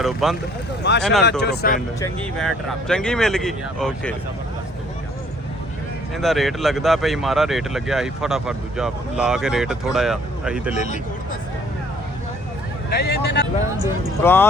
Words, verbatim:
ਬੰਦ ਮਾਸ਼ਾਅੱਲਾ ਚੋ ਚੰਗੀ ਵੈਟ ਰੱਬ ਚੰਗੀ ਮਿਲ ਗਈ ਓਕੇ ਇਹਦਾ ਰੇਟ ਲੱਗਦਾ ਪਈ ਮਾਰਾ ਰੇਟ ਲੱਗਿਆ ਅਸੀਂ ਫਟਾਫਟ ਦੂਜਾ ਲਾ ਕੇ ਰੇਟ ਥੋੜਾ ਜਿਹਾ ਅਸੀਂ ਤੇ ਲੈ ਲਈ